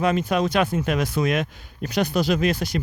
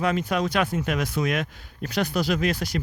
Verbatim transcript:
wami cały czas interesuje i przez to, że wy jesteście